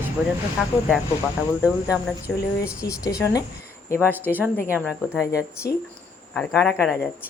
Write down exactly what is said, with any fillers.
পর্যন্ত থাকো। দেখো কথা বলতে বলতে আমরা চলেও এসেছি স্টেশনে। এবার স্টেশন থেকে আমরা কোথায় যাচ্ছি আর কারা কারা যাচ্ছি